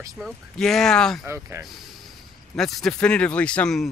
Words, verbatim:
smoke? Yeah. Okay. That's definitively some